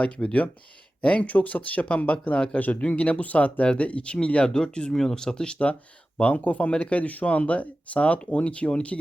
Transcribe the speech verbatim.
takip ediyor. En çok satış yapan bakın arkadaşlar. Dün yine bu saatlerde iki milyar dört yüz milyonluk satışta Bank of America'ydı. Şu anda saat on iki on iki